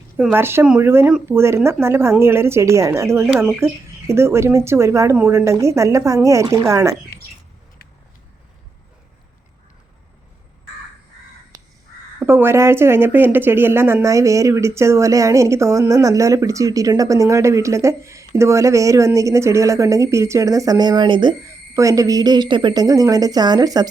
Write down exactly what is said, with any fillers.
വർഷം മുഴുവനും പൂ തരുന്ന നല്ല ഭംഗിയുള്ളൊരു ചെടിയാണ്. അതുകൊണ്ട് നമുക്ക് ഇത് ഒരുമിച്ച് ഒരുപാട് മൂടുണ്ടെങ്കിൽ നല്ല ഭംഗിയായിരിക്കും കാണാൻ. അപ്പോൾ ഒരാഴ്ച കഴിഞ്ഞപ്പോൾ എൻ്റെ ചെടിയെല്ലാം നന്നായി വേര് പിടിച്ചതുപോലെയാണ് എനിക്ക് തോന്നുന്നത്. നല്ലപോലെ പിടിച്ച് കിട്ടിയിട്ടുണ്ട്. അപ്പോൾ നിങ്ങളുടെ വീട്ടിലൊക്കെ ഇതുപോലെ വേര് വന്നിരിക്കുന്ന ചെടികളൊക്കെ ഉണ്ടെങ്കിൽ പിരിച്ചു വിടുന്ന സമയമാണിത്. അപ്പോൾ എൻ്റെ വീഡിയോ ഇഷ്ടപ്പെട്ടെങ്കിൽ നിങ്ങളെൻ്റെ ചാനൽ സബ്സ്ക്രൈബ്